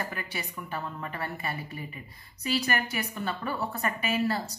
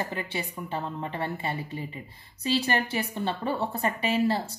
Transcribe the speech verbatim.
Separate చేసుకుంటాం అనమాట when calculated. So each right చేసుకున్నప్పుడు ఒక సర్టైన్